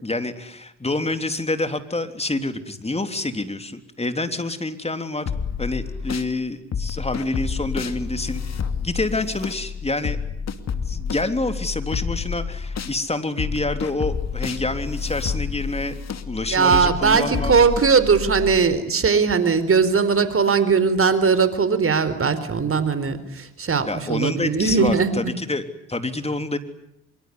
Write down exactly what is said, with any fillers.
Yani doğum öncesinde de hatta şey diyorduk biz, niye ofise geliyorsun? Evden çalışma imkanın var. Hani e, hamileliğin son dönemindesin. Git evden çalış. Yani gelme ofise boşu boşuna İstanbul gibi bir yerde o hengamenin içerisine girme, ulaşım aracı Ya belki kullanma. korkuyordur hani şey hani gözden ırak olan gönülden de ırak olur ya belki ondan hani şey Ya yapmış onun da etkisi var. olabilir. Tabii ki de tabii ki de onun da